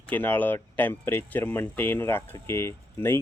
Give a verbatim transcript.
ਤਰੀਕੇ ਨਾਲ temperature maintain ਰੱਖ ਕੇ ਨਹੀਂ